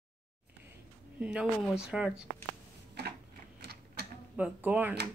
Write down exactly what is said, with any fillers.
No one was hurt, but Gordon